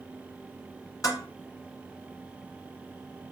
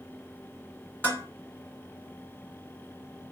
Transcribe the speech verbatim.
(no speech)